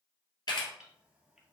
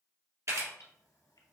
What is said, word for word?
(no speech)